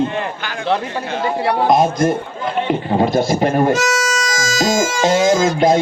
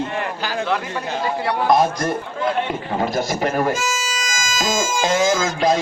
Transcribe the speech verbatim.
आज एक number Jersey पहने हुए डू और डाई